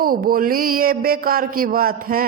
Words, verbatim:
बोली ये बेकार की बात है।